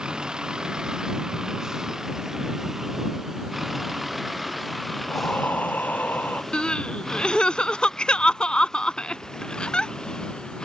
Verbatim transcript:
Oh God.